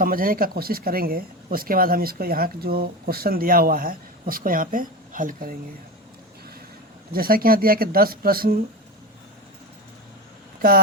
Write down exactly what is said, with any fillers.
समझने का कोशिश करेंगे, उसके बाद हम इसको यहाँ जो क्वेश्चन दिया हुआ है उसको यहाँ पे हल करेंगे। जैसा कि यहाँ दिया कि दस प्रश्न